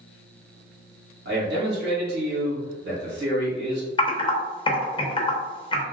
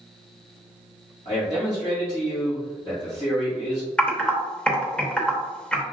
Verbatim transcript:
I have demonstrated to you that the theory is